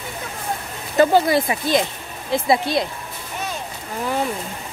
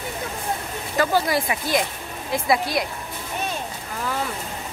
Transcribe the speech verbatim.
Tobogã esse aqui, é? Esse daqui, é? É. Ah,